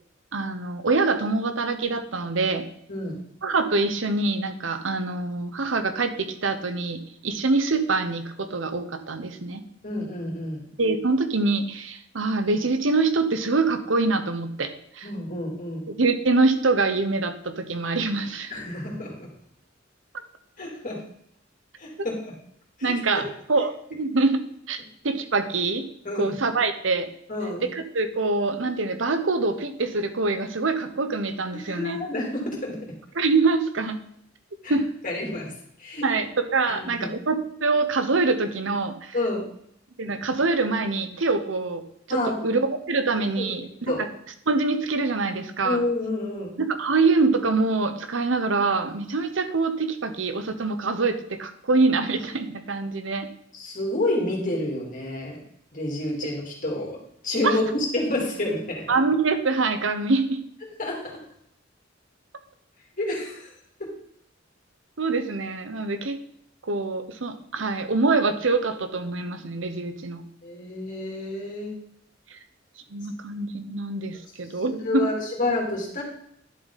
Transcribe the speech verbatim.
あの、親が共働きだったので、うん。母と一緒になんか、あの、母が帰ってきた後に一緒にスーパーに行くことが多かったんですね。うんうんで、その時に、ああ、レジ打ちの人ってすごいかっこいいなと思って、うん。うんうんうん。レジ打ちの人が夢だった時もあります。なんか、こう、テキパキ、こう、さばいて、で、かつ、こう、なんていうの、バーコードをピッてする行為がすごいかっこよく見えたんですよね。なるほどね。わかりますか？わかります。はい。とか、なんか、お札を数える時の、うん。っていうのは数える前に手をこう、ちょっとあ、潤わせるために、なんか、そう。スポンジにつけるじゃないですうんか。うんうん。なんか、ああいうのとかも使いながら、めちゃめちゃこう、テキパキお札も数えててかっこいいな、みたいな感じで。すごい見てるよね。レジ打ちの人。注目してますよね。ガン見です、はい、ガン見。そうですね。なので結構、そ、はい、思いは強かったと思いますね、レジ打ちの。ええそんな感じなんですけど。それはしばらくした